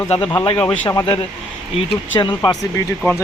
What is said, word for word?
যাদের ভালো লাগে অবশ্যই আমাদের YouTube channel Parsi beauty concept